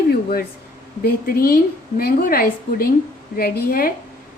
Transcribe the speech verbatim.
Viewers, बेहतरीन mango rice pudding ready है।